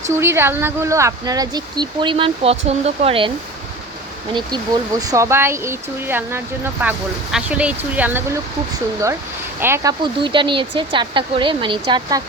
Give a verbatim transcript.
খিচুড়ি রান্নাগুলো আপনারা যে কি পরিমাণ পছন্দ করেন মানে কি বলবো, সবাই এই চুড়ি রান্নার জন্য পাগল। আসলে এই চুড়ি রান্নাগুলো খুব সুন্দর। এক আপু দুইটা নিয়েছে, চারটা করে, মানে চারটা